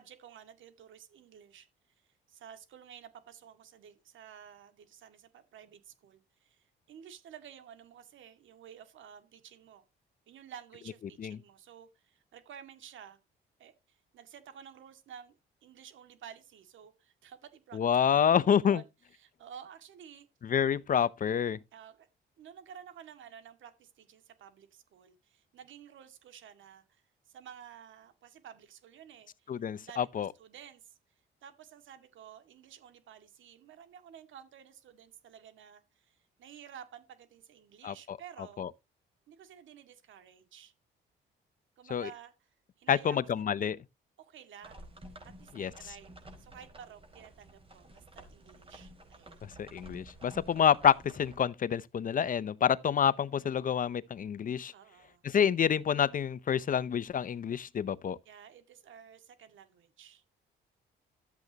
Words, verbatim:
subject ko nga na tinuturo is English. Sa school ngayon, napapasok ako sa, sa dito sa amin sa private school. English talaga yung ano mo kasi, yung way of uh, teaching mo. Yun yung language of teaching mo. So, requirement siya. Eh, nag-set ako ng rules ng English-only policy. So, dapat i-practice. Wow! Oo, actually. Very proper. Uh, noong nagkaroon ako ng, ano, ng practice teaching sa public school, naging rules ko siya na sa mga, kasi public school yun eh. Students, apo. Students. Tapos ang sabi ko, English-only policy. Marami ako na-encounter na students talaga na nahihirapan pagdating sa English. Apo, pero, apo. Hindi ko sila dinidiscourage. So, kahit po magkamali. Okay lang. At least yes. Try. So, kahit parang tinatanggap ko, basta English. Basta English. Basta po mga practice and confidence po nila eh, no? Para tumapang po sila gumamit ng English. Uh-huh. Kasi hindi rin po nating first language ang English, di ba po? Yeah, it is our second language.